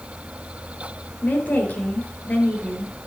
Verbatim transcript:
Mid-taking, then eating.